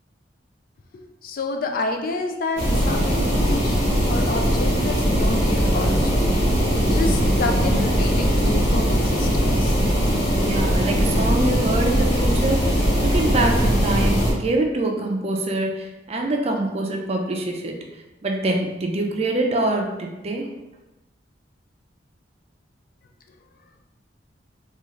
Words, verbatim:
So the idea is that some information or object has no real origin, just stuck in repeating loop of existence. Yeah, like a song you heard in the future, looking back in time, you gave it to a composer and the composer publishes it. But then, did you create it or did they?